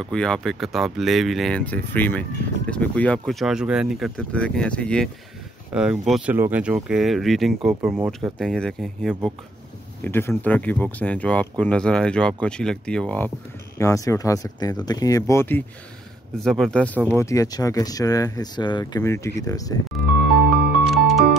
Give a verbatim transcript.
कोई आप एक किताब ले भी लें इनसे फ्री में, इसमें कोई आपको चार्ज वगैरह नहीं करते। तो देखें ऐसे ये बहुत से लोग हैं जो कि रीडिंग को प्रमोट करते हैं। ये देखें ये बुक, ये डिफरेंट तरह की बुक्स हैं, जो आपको नज़र आए, जो आपको अच्छी लगती है वो आप यहाँ से उठा सकते हैं। तो देखें ये बहुत ही ज़बरदस्त और बहुत ही अच्छा गेस्चर है इस कम्युनिटी की तरफ से।